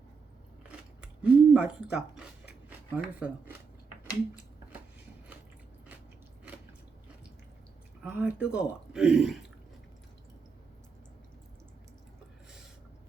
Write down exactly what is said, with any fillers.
음, 맛있다. 맛있어요. 음. 아, 뜨거워.